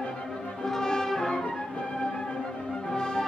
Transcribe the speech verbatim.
(no speech)